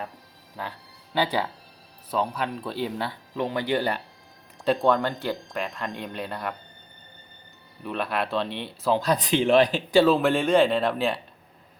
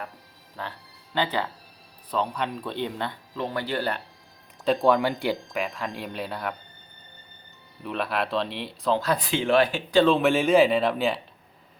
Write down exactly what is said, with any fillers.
ครับนะน่าจะ สองพัน กว่า เอ็ม นะลงมาเยอะแหละแต่ก่อนมัน เจ็ด แปดพัน เอ็ม เลยนะครับดูราคาตอนนี้ สองพันสี่ร้อย จะลงไปเรื่อยๆนะครับเนี่ย